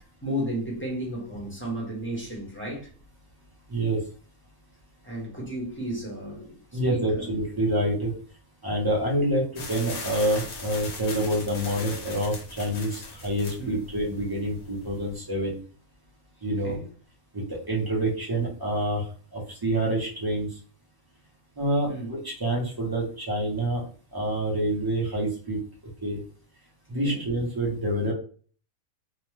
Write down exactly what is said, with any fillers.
more than depending upon some other nation, right? Yes. And could you please uh, Yes, speak? Uh, absolutely right. And uh, I would like to tell, uh, uh, tell about the modern era of Chinese high-speed hmm, train beginning two thousand seven. You know, okay. with the introduction uh, of C R S trains, uh, Hmm, which stands for the China uh, Railway High Speed. Okay, these trains were developed